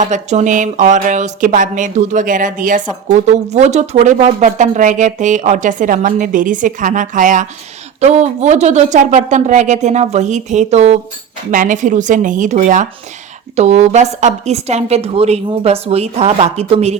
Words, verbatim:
बच्चों ने और उसके बाद में दूध वगैरह दिया सबको, तो वो जो थोड़े बहुत बर्तन रह गए थे और जैसे रमन ने देरी से खाना खाया तो वो जो दो चार बर्तन रह गए थे ना वही थे, तो मैंने फिर उसे नहीं धोया। तो बस अब इस टाइम पे धो रही हूँ, बस वही था। बाकी तो मेरी